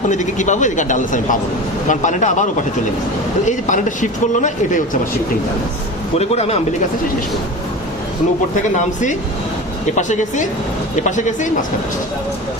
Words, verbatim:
এখন এদিকে কী পাবো, এদিকে ডালনেস আমি পাবো, কারণ পানিটা আবার ও পাশে চলে গেছে। এই যে পানিটা শিফট করলো না, এটাই হচ্ছে আমার শিফটিং চার্জ। করে করে আমি আম্বিলিক অ্যাসিড শেষ করি। উপর থেকে নামছি, এ পাশে গেছি, এ পাশে গেছি, মাঝখানে